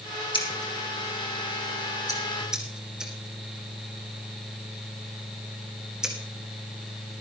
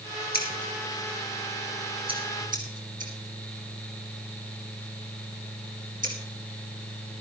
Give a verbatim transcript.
(no speech)